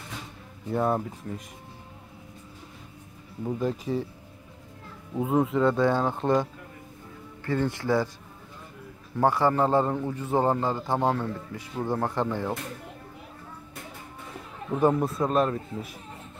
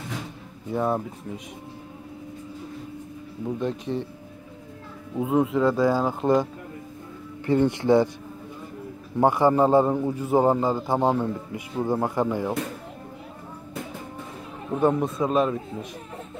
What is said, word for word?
Yağ bitmiş. Buradaki uzun süre dayanıklı pirinçler, makarnaların ucuz olanları tamamen bitmiş. Burada makarna yok. Burada mısırlar bitmiş.